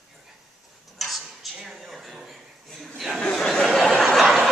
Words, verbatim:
Let's see, chair, there we go. Yeah.